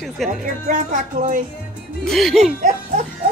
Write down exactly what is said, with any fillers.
Who's gonna? Your grandpa, Chloe.